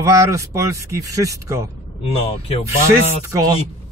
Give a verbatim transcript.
towaru z Polski wszystko. No, kiełbaski. Wszystko.